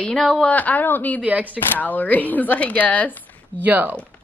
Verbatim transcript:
You know what? I don't need the extra calories, I guess. Yo,